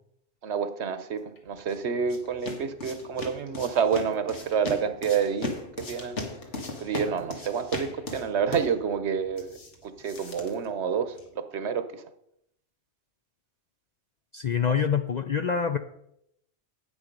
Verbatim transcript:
Una cuestión así, pues. No sé si con Limp Bizkit es como lo mismo. O sea, bueno, me refiero a la cantidad de discos que tienen. Pero yo no, no sé cuántos discos tienen. La verdad, yo como que escuché como uno o dos. Los primeros, quizás. Sí, no, yo tampoco. Yo la